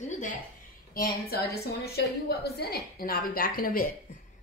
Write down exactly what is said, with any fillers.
do that. And so I just want to show you what was in it, and I'll be back in a bit.